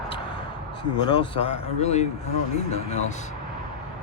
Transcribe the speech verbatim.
See what else? I, I really, I don't need nothing else.